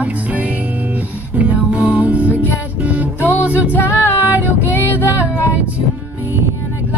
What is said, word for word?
free, and I won't forget those who died, who gave their right to me.